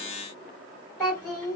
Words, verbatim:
Daddy.